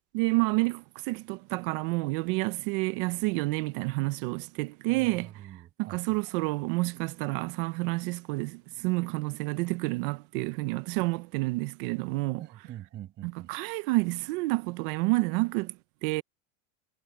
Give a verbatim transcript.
で、まあ、アメリカ国籍取ったからもう呼びやすい、やすいよねみたいな話をしてうて、ん。なんかあ、そろそろもしかしたらサンフランシスコで住む可能性が出てくるなっていうふうに私は思ってるんですけれども、うんうんうんなんかうん。海外で住んだことが今までなくって、